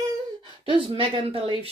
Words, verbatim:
Does Megan believe